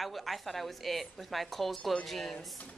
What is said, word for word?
I, w I thought I was it with my Kohl's Glow yes. jeans.